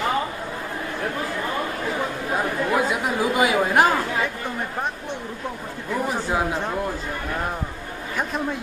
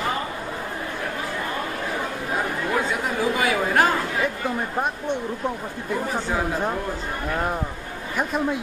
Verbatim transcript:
बहुत ज्यादा लोग आए हो है ना, एकदमै बाक्लो रूपमा उपस्थित देख्न सक्नुहुन्छ। खेल खेलमा